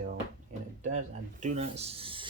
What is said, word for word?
And it does. I do not